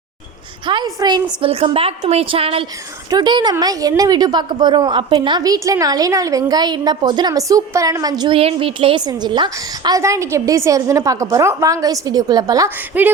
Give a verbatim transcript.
Hi friends, welcome back to my channel. Today நம்ம என்ன video பார்க்க போறோம் அப்படினா வீட்ல நாலே நாலு வெங்காயம் இருந்தா போதும் நம்ம சூப்பரான மஞ்சூரியன் வீட்லயே செஞ்சிடலாம். அதுதான் இன்னைக்கு எப்படி செய்யறதுன்னு பார்க்க போறோம். வாங்க guys வீடியோக்குள்ள போலாம். வீடியோ